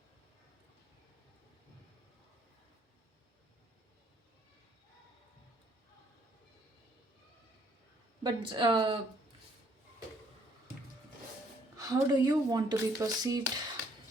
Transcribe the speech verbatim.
But uh, how do you want to be perceived?